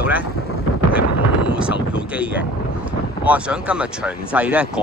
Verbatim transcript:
咧係冇售票機嘅。我係想今日詳細咧講。